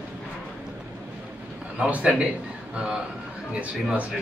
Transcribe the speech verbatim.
నమస్తే అండి, నేను శ్రీనివాస్ రెడ్డి.